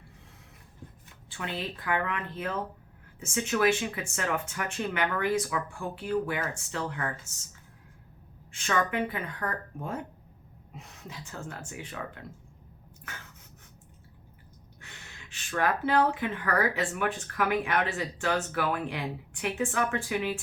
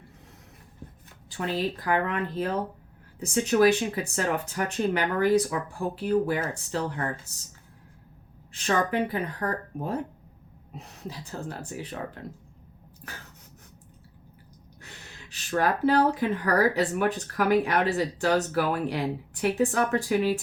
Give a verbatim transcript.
twenty-eight, Chiron, heal. The situation could set off touchy memories or poke you where it still hurts. Sharpen can hurt. What? That does not say sharpen. Shrapnel can hurt as much as coming out as it does going in. Take this opportunity to